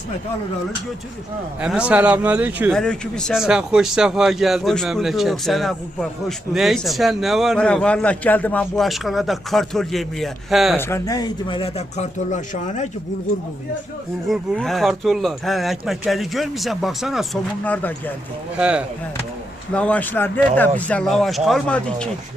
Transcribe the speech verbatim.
Alır alır götürür. Əmi selamünaleyküm. Aleykümselam. Sen hoş sefa geldin hoş memlekete. Hoş sana kurban, hoş bulduk. Ne içsen, ne var ne? Vallahi geldim ben bu aşkala kartol yemeye. He. Başka ne yedim hele de kartollar şahane ki bulgur bulmuş. Bulgur bulmuş kartollar. He, ekmekleri görmüşsen baksana somunlar da geldi. He. He. Lavaşlar nerede? Bizde lavaş kalmadı ki.